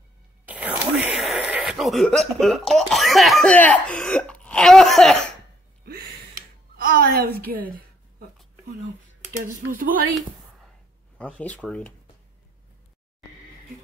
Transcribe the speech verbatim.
Oh, that was good. Oh, oh no, gotta dispose the body. Well, he's screwed.